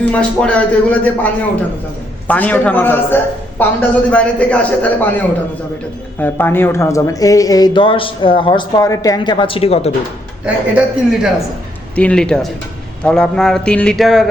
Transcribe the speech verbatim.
দুই মাস পরে হয়তো এগুলো দিয়ে পানিও ওঠানো যাবে, পানি ওঠানো যাবে। পাম্পটা যদি বাইরে থেকে আসে তাহলে পানি ওঠানো যাবে এটা থেকে, হ্যাঁ পানি ওঠানো যাবে। এই এই দশ হর্স পাওয়ারের ট্যাঙ্ক ক্যাপাসিটি কতটুকু? এটা তিন লিটার আছে। তিন লিটার, তাহলে আপনার তিন লিটার